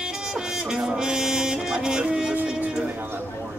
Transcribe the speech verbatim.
My position too, they have that horn.